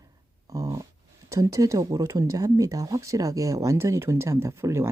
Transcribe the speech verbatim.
어, 전체적으로 존재합니다. 확실하게 완전히 존재합니다. fully